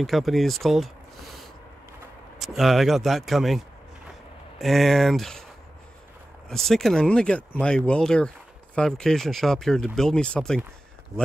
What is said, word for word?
company is called. Uh, I got that coming, and I was thinking I'm going to get my welder fabrication shop here to build me something